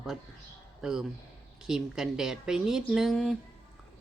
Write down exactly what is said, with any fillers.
ก็เติมครีมกันแดดไปนิดนึง